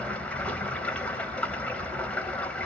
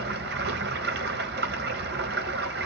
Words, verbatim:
(no speech)